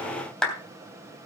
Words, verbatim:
(no speech)